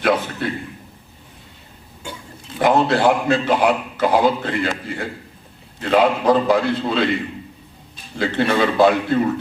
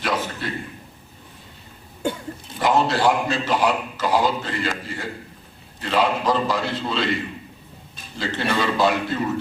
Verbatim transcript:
जा सके। गांव देहात में कहा कहावत कही जाती है कि रात भर बारिश हो रही लेकिन अगर बाल्टी उल्टी